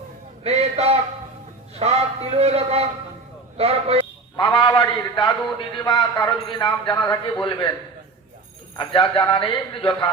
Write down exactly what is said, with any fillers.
নেতক সব তিলোদকং তর্পয়। মামা বাড়ির দাদু দিদিমা কারো যদি নাম জানা থাকে বলবেন, আর যার জানা নেই যথা